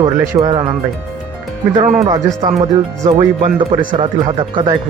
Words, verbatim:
उरल्याशिवाय राहणार नाही. मित्रांनो, राजस्थानमधील जवई बंद परिसरातील हा धक्कादायक